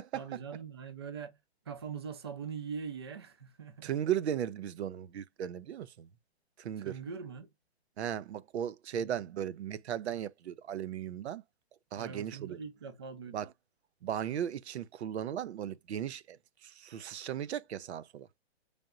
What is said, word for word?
Tabii canım, hani, böyle kafamıza sabunu yiye yiye. Tıngır denirdi bizde onun büyüklerine biliyor musun? Tıngır. Tıngır mı? He, bak o şeyden böyle metalden yapılıyordu alüminyumdan. Daha geniş Hayatımda oluyordu. ilk defa duydum. Bak banyo için kullanılan böyle geniş su sıçramayacak ya sağa sola.